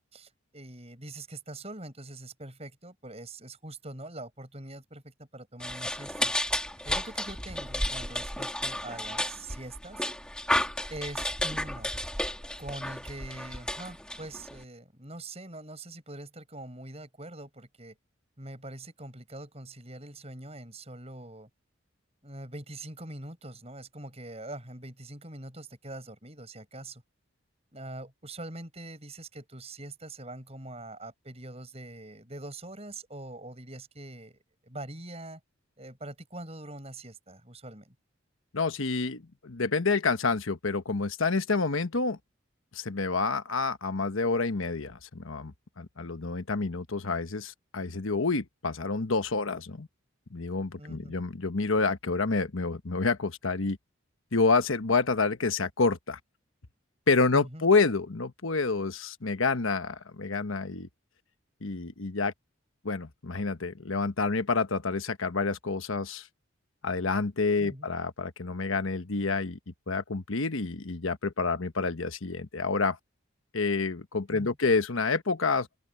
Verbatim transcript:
Eh, dices que estás solo, entonces es perfecto, pues es, es justo, ¿no? La oportunidad perfecta para tomar una siesta. El dato que yo tengo con respecto a las siestas es uno con el que, ajá, pues eh, no sé, no, no sé si podría estar como muy de acuerdo porque me parece complicado conciliar el sueño en solo eh, veinticinco minutos, ¿no? Es como que ah, en veinticinco minutos te quedas dormido, si acaso. Ah, usualmente dices que tus siestas se van como a, a periodos de, de dos horas o, o dirías que varía. Eh, ¿para ti cuándo dura una siesta usualmente? No, sí, depende del cansancio, pero como está en este momento, se me va a, a más de hora y media, se me va a, a los noventa minutos, a veces, a veces digo, uy, pasaron dos horas, ¿no? Digo, porque mi- Ujú. yo, yo miro a qué hora me, me vo- me voy a acostar y digo, voy a hacer, voy a tratar de que sea corta, pero no Ujú. puedo, no puedo, es- me gana, me gana y, y, y ya, bueno, imagínate, levantarme para tratar de sacar varias cosas adelante, Ujú. para, para que no me gane el día y, y pueda cumplir y, y ya prepararme para el día siguiente. Ahora, eh, comprendo Ujú. que es una época,